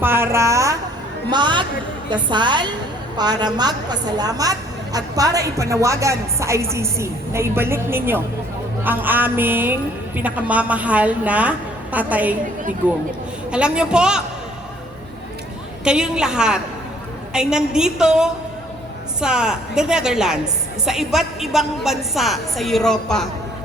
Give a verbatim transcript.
para magdasal, para magpasalamat, at para ipanawagan sa I C C na ibalik ninyo ang aming pinakamamahal na Tatay Digong. Alam niyo po, kayong lahat ay nandito sa the Netherlands, sa iba't ibang bansa sa Europa,